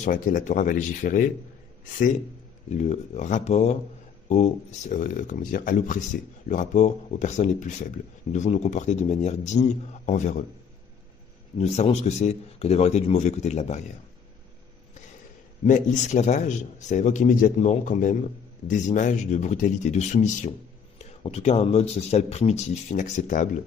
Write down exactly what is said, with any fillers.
sur laquelle la Torah va légiférer, c'est le rapport au, euh, comment dire, à l'oppressé, le rapport aux personnes les plus faibles. Nous devons nous comporter de manière digne envers eux. Nous savons ce que c'est que d'avoir été du mauvais côté de la barrière. Mais l'esclavage, ça évoque immédiatement quand même des images de brutalité, de soumission. En tout cas un mode social primitif, inacceptable,